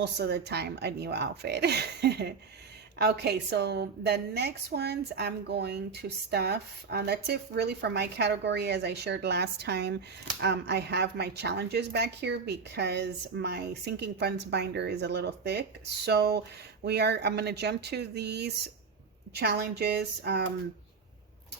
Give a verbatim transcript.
most of the time a new outfit. Okay, so the next ones I'm going to stuff. Uh, that's it really for my category. As I shared last time, um, I have my challenges back here because my sinking funds binder is a little thick. So we are, I'm going to jump to these challenges. Um,